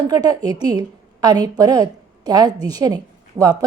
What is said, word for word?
संकट येतील आणि परत त्याच दिशेने वापस